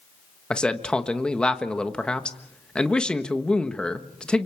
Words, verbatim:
I said tauntingly, laughing a little perhaps, and wishing to wound her, to take